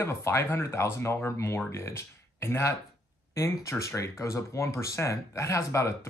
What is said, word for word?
have a five hundred thousand dollar mortgage and that interest rate goes up one percent, that has about a